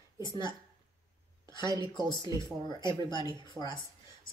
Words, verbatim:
it's not highly costly for everybody, for us.